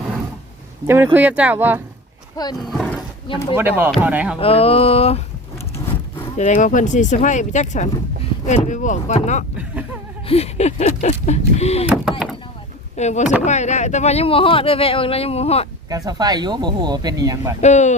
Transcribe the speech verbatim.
จะมาคุยกับเจ้าบ่เพิ่นยังบ่ได้บอกเขาได้เขาเออแสดงว่าเพิ่นสิสะพายไปจักสันเอิ้นไปบอกก่อนเนาะเออบ่สะพายได้แต่ว่ายังบ่ฮอดเด้อแวะเอิ้นแล้วยังบ่ฮอดก็สะพายอยู่บ่ฮู้ว่าเป็นอีหยังบัดเออ